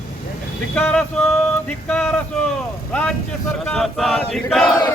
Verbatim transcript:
धिक्कार असो धिक्कार असो राज्य सरकारचा धिक्कार